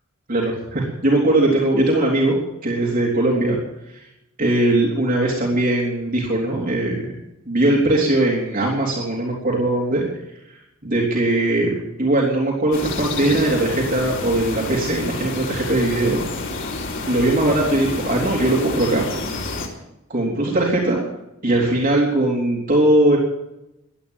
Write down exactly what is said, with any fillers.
Claro. Yo me acuerdo que tengo, yo tengo un amigo que es de Colombia. Él una vez también dijo, ¿no? Eh, vio el precio en Amazon o no me acuerdo dónde, de que igual no me acuerdo qué parte era de la tarjeta o de la P C, imagínate una tarjeta de video, lo vio más barato y dijo, ah, no, yo lo compro acá. Compró su tarjeta y al final con todo